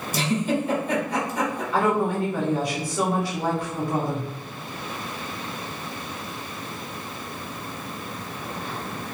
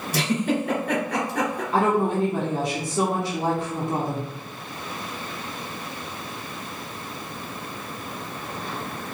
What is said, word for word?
I don't know anybody I should so much like for a brother.